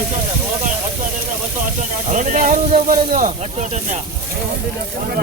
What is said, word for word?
બસો